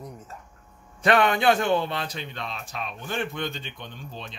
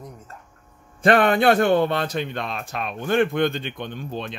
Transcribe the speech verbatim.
입니다. 자, 안녕하세요, 만천입니다. 자, 오늘 보여드릴 거는 뭐냐,